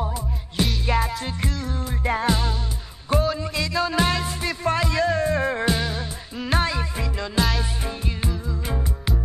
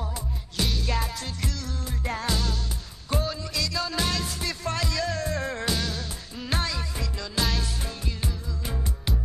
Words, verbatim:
You got to cool down. Gun it no nice for fire. Knife it no nice for you.